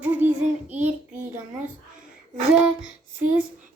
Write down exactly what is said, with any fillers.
Bu bizim ilk videomuz ve siz